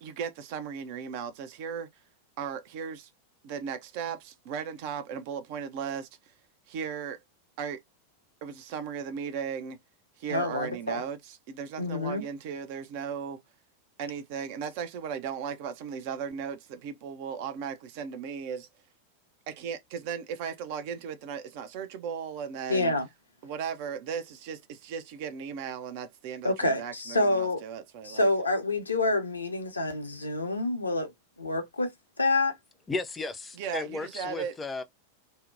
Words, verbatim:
you get the summary in your email. It says here are here's the next steps, right on top in a bullet pointed list. Here are it was a summary of the meeting. Here oh, are any notes. There's nothing mm-hmm. to log into. There's no anything, and that's actually what I don't like about some of these other notes that people will automatically send to me. Is I can't, because then if I have to log into it, then I, it's not searchable, and then yeah. whatever. This is just it's just you get an email, and that's the end of the okay. transaction. There's nothing else to it. That's what I like. So are, we do our meetings on Zoom. Will it work with that? Yes, yes. Yeah, it works with. Uh,